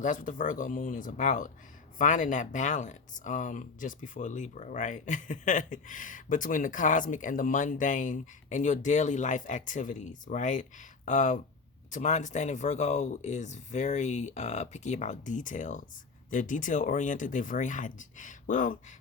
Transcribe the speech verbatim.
That's what the Virgo moon is about. Finding that balance um, just before Libra, right? Between the cosmic and the mundane and your daily life activities, right? Uh, to my understanding, Virgo is very uh, picky about details. They're detail-oriented. They're very high. Well,